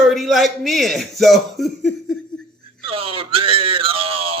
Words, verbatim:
dirty like men. So. Oh, man. Oh.